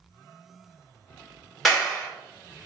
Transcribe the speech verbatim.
(no speech)